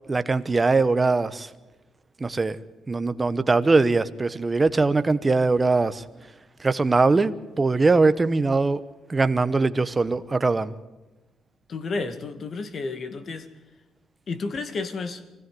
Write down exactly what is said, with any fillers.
la cantidad de horas, no sé, no, no, no, no te hablo de días, pero si le hubiera echado una cantidad de horas razonable, podría haber terminado ganándole yo solo a Radam. ¿Tú crees? ¿Tú, tú crees que, que tú tienes... ¿Y tú crees que eso es